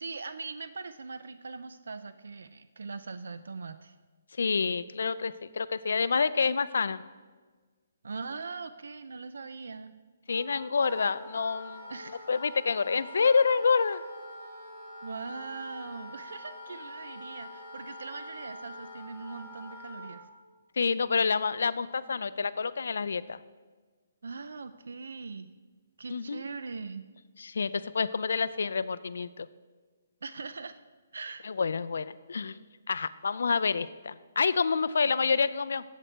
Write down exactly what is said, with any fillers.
Sí, a mí me parece más rica la mostaza que, que la salsa de tomate. Sí, claro que sí, creo que sí. Además de que es más sana. Ah, ok, no lo sabía. Sí, no engorda, no, no permite que engorde. ¿En serio no engorda? Wow, ¿quién lo diría? Porque es que la mayoría de salsas tienen un montón de calorías. Sí, no, pero la, ma- la mostaza no, y te la colocan en las dietas. Ah, ok, qué Ujú. chévere. Sí, entonces puedes comerla sin remordimiento. Es buena, es buena. Ajá, vamos a ver esta. Ay, ¿cómo me fue? La mayoría que comió.